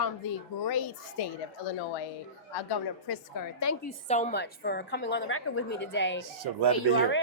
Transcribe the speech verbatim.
From the great state of Illinois, uh, Governor Pritzker, thank you so much for coming on the record with me today. So glad to be here.